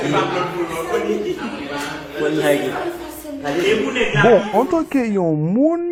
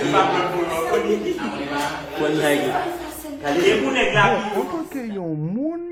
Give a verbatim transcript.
One lagi. Kali ni pun dia. Oh, on tant que yon moun